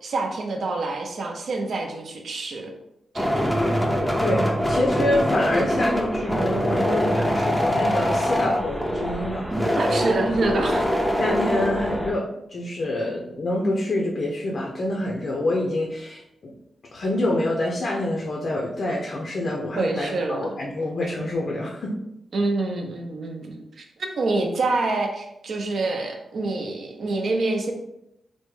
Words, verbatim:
夏天的到来，想现在就去吃。对，其实反而夏天吃的那个四大火锅之一吧。是的，是的。夏天很热，就是能不去就别去吧，真的很热。我已经很久没有在夏天的时候再有再尝试在武汉待了，我感觉我会承受不了。嗯嗯嗯嗯。那你在就是你你那边现